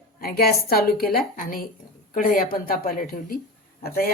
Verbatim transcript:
आणि गॅस चालू केला आणि कढई आपण तापायला ठेवली. आता